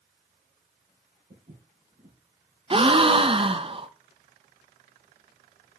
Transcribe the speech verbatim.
(no speech)